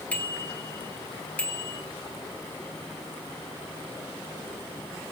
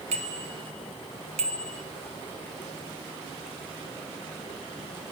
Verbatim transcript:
(no speech)